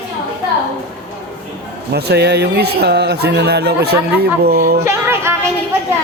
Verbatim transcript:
Masaya yung isa kasi nanalo ko isang libo. Siyempre, akin iba dyan.